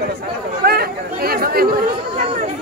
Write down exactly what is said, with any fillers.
Pak,